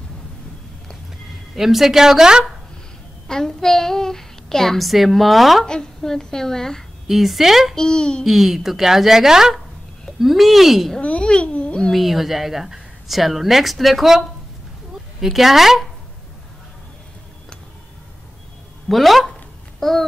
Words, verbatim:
M से क्या होगा? एम से क्या? एम से म, एम से म, ई से ई, ई तो क्या हो जाएगा? मी, मी, मी हो जाएगा। चलो नेक्स्ट देखो, ये क्या है? बोलो।